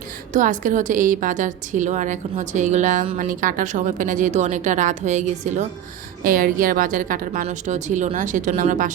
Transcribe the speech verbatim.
তো আজকের হচ্ছে এই বাজার ছিল, আর এখন হচ্ছে এইগুলা মানে কাটার সময় পেয়ে না, যেহেতু অনেকটা রাত হয়ে গেছিলো এই আর কি, আর বাজারে কাটার মানুষটাও ছিল না, সেজন্য আমরা